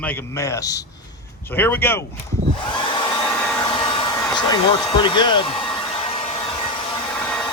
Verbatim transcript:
make a mess. So here we go. This thing works pretty good.